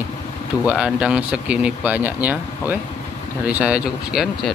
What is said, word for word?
dua andang segini banyaknya. Oke, dari saya cukup sekian.